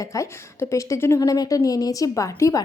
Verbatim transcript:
দেখাই। তো পেস্টের জন্য এখানে আমি একটা নিয়ে নিয়েছি বাটি।